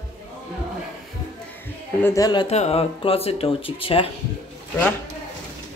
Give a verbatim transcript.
Ano dah lah tu closet tu cik cah, right?